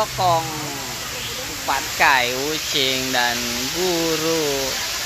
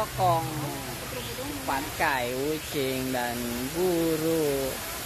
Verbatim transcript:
Kong, Pan Kai, Wucing, dan Guru